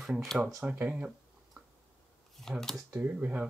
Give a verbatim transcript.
different shots. Okay, yep. We have this dude, we have